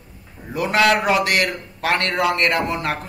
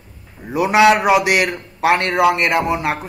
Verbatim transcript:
লোনার হ্রদের পানির রঙের এমন